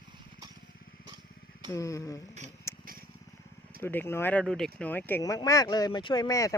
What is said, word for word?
อืมดูเด็กน้อยเราดูเด็กน้อยเก่งมากๆเลยมาช่วยแม่